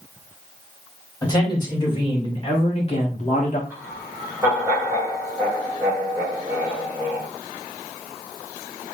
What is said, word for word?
Attendants intervened and ever and again blotted up.